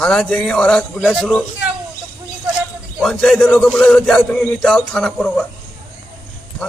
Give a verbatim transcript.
থানা থেকে ওরা বলেছিল পঞ্চায়েতের লোকে বলেছিল যাক তুমি মিটাও থানা করবা।